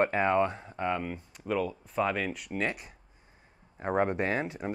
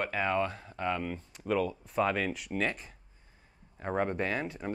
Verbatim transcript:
got our um, little five inch neck, our rubber band, and I'm